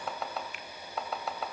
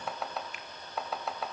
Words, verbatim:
(no speech)